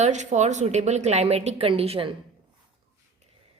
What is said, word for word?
Search for suitable climatic condition.